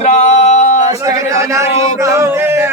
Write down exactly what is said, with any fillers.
Gracias.